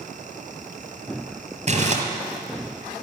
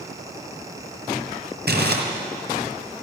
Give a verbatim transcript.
(no speech)